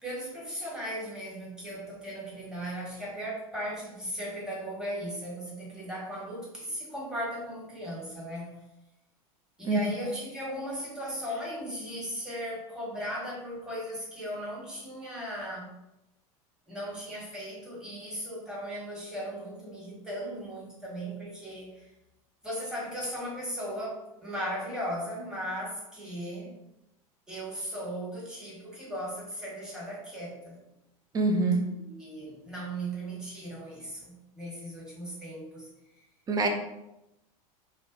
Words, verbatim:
Pelos profissionais mesmo que eu tô tendo que lidar, eu acho que a pior parte de ser pedagogo é isso, é você ter que lidar com adulto que se comporta como criança, né? E aí eu tive algumas situações de ser cobrada por coisas que eu não tinha não tinha feito e isso estava me angustiando muito, me irritando muito também, porque você sabe que eu sou uma pessoa maravilhosa, mas que eu sou do tipo que gosta de ser deixada quieta. Uhum. E não me permitiram isso nesses últimos tempos. Mas